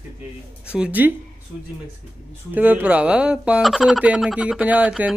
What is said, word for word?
सूजी सूजी मिक्स की ते भरावा पाँच सौ तीन की पचास तीन